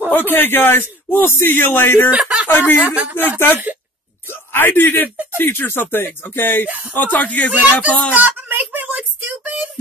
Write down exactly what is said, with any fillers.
Okay, guys, we'll see you later. I mean, that, that I need to teach her some things, okay? I'll talk to you guys later. Have fun. Stop and make me look stupid.